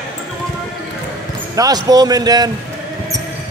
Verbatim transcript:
Nice ball, Minden.